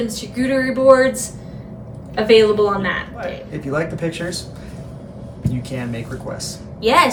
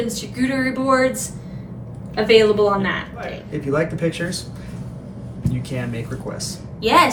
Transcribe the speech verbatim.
charcuterie boards available on that day. If you like the pictures, you can make requests. Yes.